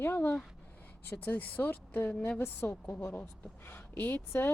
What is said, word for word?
що цей сорт невисокого росту. І це